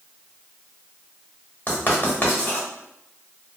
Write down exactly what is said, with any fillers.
(no speech)